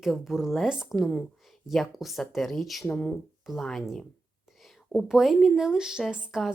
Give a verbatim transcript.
в бурлескному, як у сатиричному плані. У поемі не лише сказано